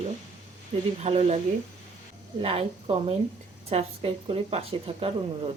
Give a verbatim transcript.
যদি ভালো লাগে লাইক কমেন্ট সাবস্ক্রাইব করে পাশে থাকার অনুরোধ।